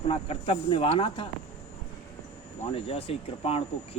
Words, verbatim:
अपना कर्तव्य निभाना था। उन्होंने जैसे ही कृपाण को